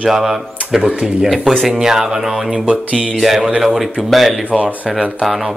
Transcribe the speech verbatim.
le bottiglie e poi segnavano ogni bottiglia, sì. È uno dei lavori più belli forse in realtà, no?